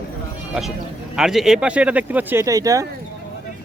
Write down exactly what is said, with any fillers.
আর যে এই পাশে এটা দেখতে পাচ্ছি, এটা এটা